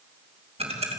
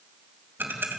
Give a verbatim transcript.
(no speech)